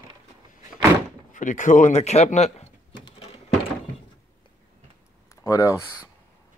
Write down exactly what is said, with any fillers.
Pretty cool in the cabinet. What else?